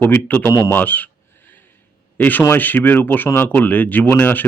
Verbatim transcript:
পবিত্রতম মাস। এই সময় শিবের উপাসনা করলে জীবনে আসে